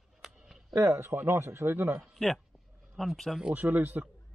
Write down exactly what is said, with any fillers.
Yeah, it's quite nice actually, doesn't it? Yeah, one hundred percent. Or should we lose the